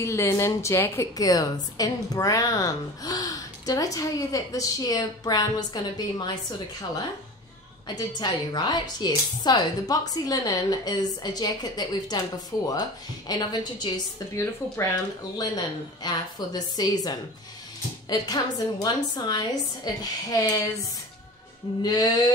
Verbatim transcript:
Linen jacket, girls, in brown. Did I tell you that this year brown was going to be my sort of color? I did tell you, right? Yes. So the boxy linen is a jacket that we've done before, and I've introduced the beautiful brown linen uh, for this season. It comes in one size. It has no